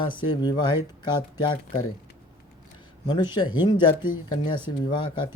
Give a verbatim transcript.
से विवाहित का त्याग करे। मनुष्य हीन जाति की कन्या से विवाह का